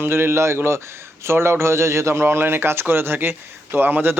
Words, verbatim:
আলহামদুলিল্লাহ এগুলো sold out হয়ে যায় যেহেতু আমরা অনলাইনে কাজ করে থাকি। তো আমাদের